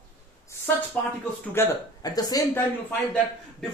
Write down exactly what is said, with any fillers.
such particles together. At the same time, you'll find that